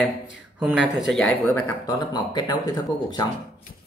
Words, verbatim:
Hôm nay thầy sẽ giải vừa bài tập toán lớp một kết nối tri thức của cuộc sống.